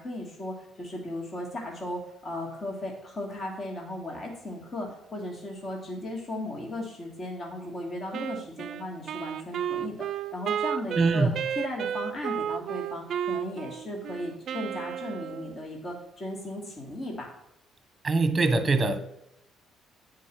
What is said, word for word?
可以说就是比如说下周呃喝啡喝咖啡，然后我来请客，或者是说直接说某一个时间，然后如果约到这个时间的话，你是完全可以的。然后这样的一个嗯。替代的方案给到对方，可能也是可以更加证明你的一个真心情谊吧。哎，对的对的。